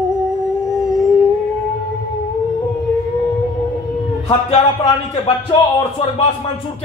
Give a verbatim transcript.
हत्यारा प्राणी के बच्चों और स्वर्गवास मंसूर के